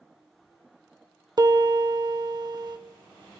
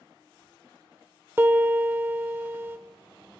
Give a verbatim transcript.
(no speech)